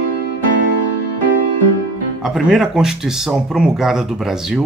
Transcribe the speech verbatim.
A primeira Constituição promulgada do Brasil